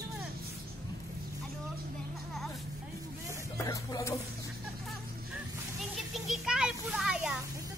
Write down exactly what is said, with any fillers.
Aduh, berak lah. Tinggi-tinggi kali pula ayah.